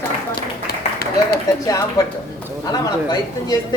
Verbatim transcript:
ఖచ్చితంగా ఆంపట్టు అలా మనం ప్రయత్నం చేస్తే